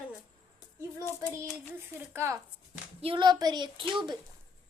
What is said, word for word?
இவ்வளோ பெரிய இது இருக்கா, இவ்வளோ பெரிய கியூப்